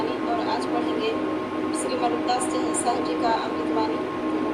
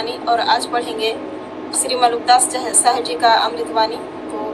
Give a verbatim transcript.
और आज पढ़ेंगे श्री मलुकदास साहब जी का अमृतवाणी।